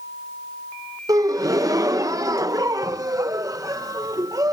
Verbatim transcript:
(no speech)